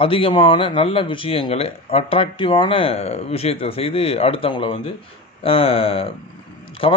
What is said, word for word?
அதிகமான நல்ல விஷயங்களை அட்ராக்டிவான விஷயத்தை செய்து அடுத்தவங்களை வந்து கவர